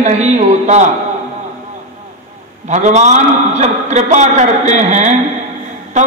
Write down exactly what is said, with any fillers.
नहीं होता। भगवान जब कृपा करते हैं तब